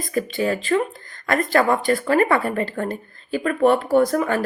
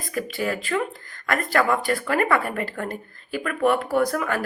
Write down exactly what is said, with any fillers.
Skip చేయొచ్చు. అది stove off చేసుకొని పక్కన పెట్టుకోండి. ఇప్పుడు పోపు కోసం